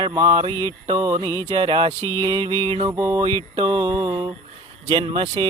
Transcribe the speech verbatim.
മാറിയിട്ടോ നീചരാശിയിൽ വീണുപോയിട്ടോ ജന്മശേ